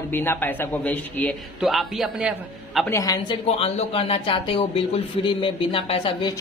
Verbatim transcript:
बिना पैसा को वेस्ट किए। तो आप भी अपने अपने हैंडसेट को अनलॉक करना चाहते हो बिल्कुल फ्री में बिना पैसा वेस्ट